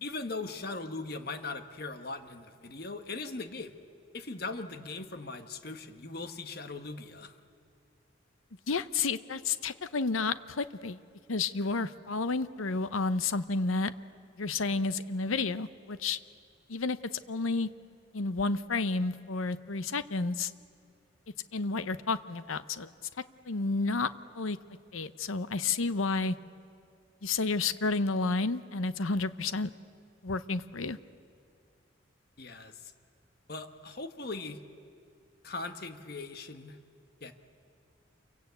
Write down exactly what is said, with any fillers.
Even though Shadow Lugia might not appear a lot in the video, it is in the game. If you download the game from my description, you will see Shadow Lugia. Yeah, see, that's technically not clickbait, because you are following through on something that you're saying is in the video, which, even if it's only in one frame for three seconds, it's in what you're talking about, so it's technically not fully clickbait. So I see why you say you're skirting the line, and it's one hundred percent working for you. Yes, but hopefully content creation, yeah,